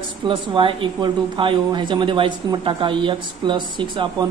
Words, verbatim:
x plus y equal to five, ह्याच्यामध्ये वायची किंमत टाका, एक्स प्लस सिक्स अपॉन